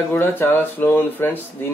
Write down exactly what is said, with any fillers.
కూడా చాలా స్లో ఉంది ఫ్రెండ్స్. దీని